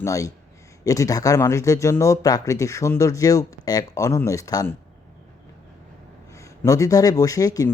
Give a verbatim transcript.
নয়, এটি ঢাকার মানুষদের জন্য প্রাকৃতিক সৌন্দর্যেও এক অনন্য স্থান। নদীর ধারে বসে কিংবা